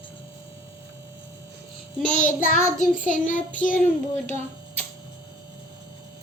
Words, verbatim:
Meyla'cığım seni öpüyorum buradan.